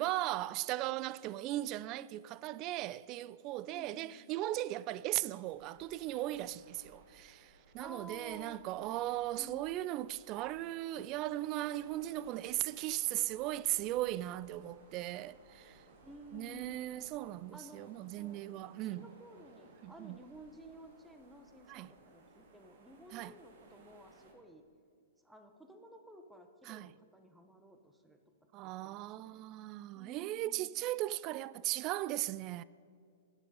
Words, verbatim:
は従わなくてもいいんじゃないっていう方で、っていう方で、で、日本人ってやっぱり S の方が圧倒的に多いらしいんですよ。なので、なんか、ああ、そういうのもきっとある。いや、でもな、日本人のこの S 気質すごい強いなって思って。うーん。ねえ、そうなんですよ。あの、もう前例は。うシンガポん。ールにある日うんうん。本人幼稚園の先はい。生方に聞いても、日本はい。人の子供はすごい、あの子供の頃から綺麗はい。な方にはまろうとするとかって言ってましたね。ああ、ええちっちゃい時からやっぱ違うんですね。